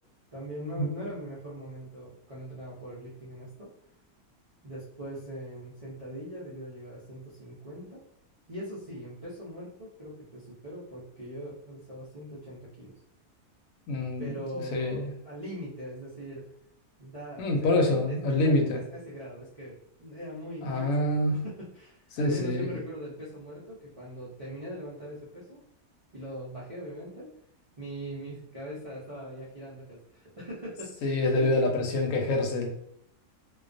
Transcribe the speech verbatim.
También no, no era mi mejor momento cuando entrenaba powerlifting en esto. Después en sentadilla debió llegar a ciento cincuenta. Y eso sí, en peso muerto creo que te supero porque yo alzaba ciento ochenta kilos. Mm, pero sí. Al límite, es decir, da, mm, por eso, al límite. A ese grado, es que era muy... Ah, sí, sí. Yo me recuerdo del peso muerto, que cuando terminé de levantar ese peso y lo bajé obviamente, mi, mi cabeza estaba ya girando. Sí, es debido a la presión que ejerce.